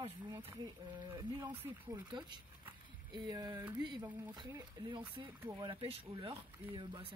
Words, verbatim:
Je vais vous montrer euh, les lancers pour le toc et euh, lui il va vous montrer les lancers pour euh, la pêche au leurre et euh, bah, ça